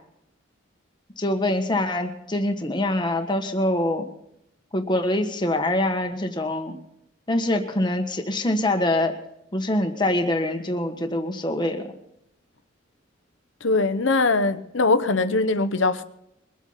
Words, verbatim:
就问一下最近怎么样啊，到时候回国了一起玩儿呀这种。但是可能其剩下的不是很在意的人就觉得无所谓了。对，那那我可能就是那种比较